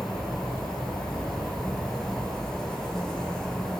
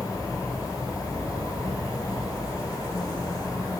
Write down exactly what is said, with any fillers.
(no speech)